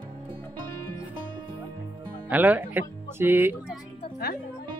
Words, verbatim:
Halo Eci. Hah?